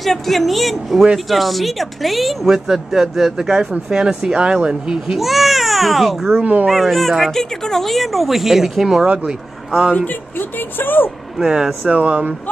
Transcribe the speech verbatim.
Up to me and with, did you um, see the plane? With the, the the the guy from Fantasy Island. He he wow. he, he grew more hey, look, and uh, I think they're gonna land over here and became more ugly. Um, you think you think so? Yeah. So um.